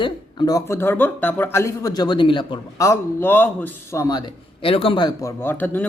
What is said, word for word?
আমরা ওয়াকফ ধরবো, তারপর আলিফের উপর জবর দিয়ে মিলাপ পড়বো, আল্লাহুস সামাদ, এরকম ভাবে পড়বো। অর্থাৎ নুনে